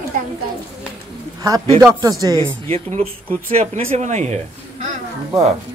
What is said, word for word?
Happy doctors day. ये तुम लोग खुद से अपने से बनाई है? वाह।